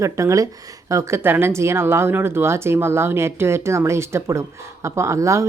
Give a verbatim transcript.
ഘട്ടങ്ങൾ ഒക്കെ തരണം ചെയ്യാൻ അള്ളാഹുവിനോട് ദുആ ചെയ്യുമ്പോൾ അള്ളാഹുവിന് ഏറ്റവും ഏറ്റവും നമ്മളെ ഇഷ്ടപ്പെടും. അപ്പോൾ അള്ളാഹു